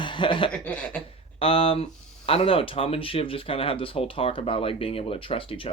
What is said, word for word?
um, I don't know. Tom and Shiv just kind of had this whole talk about like being able to trust each other.